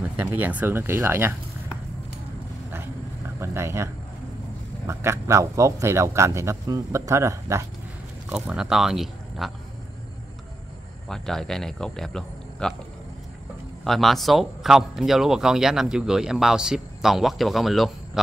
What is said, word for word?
Mình xem cái dàn xương nó kỹ lại nha. Đây, mặt bên đây ha. Mặt cắt đầu cốt thì đầu cành thì nó bít hết rồi. Đây, cốt mà nó to gì đó, quá trời, cây này cốt đẹp luôn. Rồi, rồi mã số không em giao lưu bà con giá năm triệu rưỡi, em bao ship toàn quốc cho bà con mình luôn. Rồi.